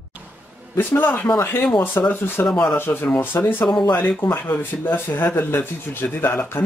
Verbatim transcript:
بسم الله الرحمن الرحيم، والصلاة والسلام على أشرف المرسلين. سلام الله عليكم أحبابي في الله في هذا الفيديو الجديد على قناة